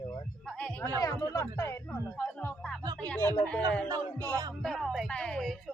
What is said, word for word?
Ờ,